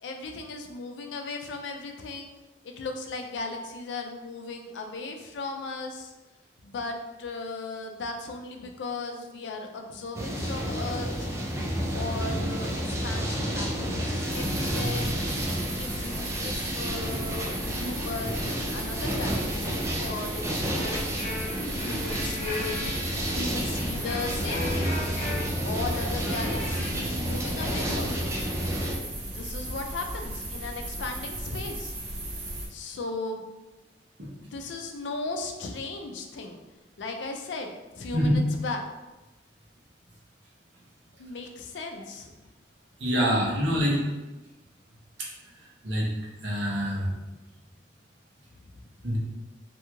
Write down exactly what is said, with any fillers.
everything is moving away from everything. It looks like galaxies are moving away from us, but uh, that's only because we are observing from Earth, or expansion happens. If, if you were in another galaxy, or you will see the same thing, all other galaxies moving away. This is what happens in an expanding space. So this is no strange thing. Like I said a few minutes back. Makes sense. Yeah, you know, like, like uh,